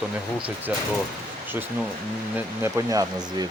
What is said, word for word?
то не глушиться, то щось ну, не, непонятно звідки.